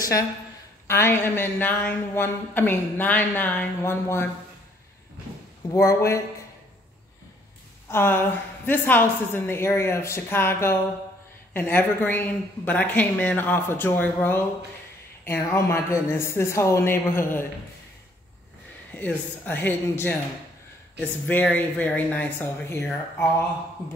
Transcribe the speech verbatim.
I am in nine one. I mean nine nine one one Warwick. Uh, this house is in the area of Chicago and Evergreen, but I came in off of Joy Road, and oh my goodness, this whole neighborhood is a hidden gem. It's very, very nice over here. All